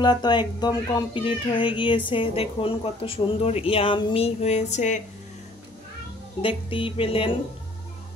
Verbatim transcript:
তো একদম কমপ্লিট হয়ে গিয়েছে। দেখুন কত সুন্দর ইয়াম্মি হয়েছে, দেখতেই পেলেন।